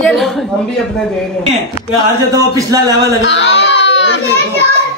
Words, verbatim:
हम भी अपने दे रहे हैं आज तो वो पिछला लेवल है।